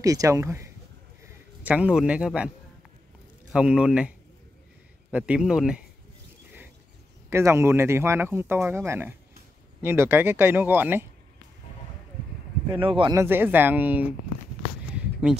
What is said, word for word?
thì trồng thôi. Trắng nùn đấy các bạn, hồng nùn này và tím nùn này. Cái dòng nùn này thì hoa nó không to các bạn ạ, nhưng được cái cái cây nó gọn đấy, cây nó gọn, nó dễ dàng mình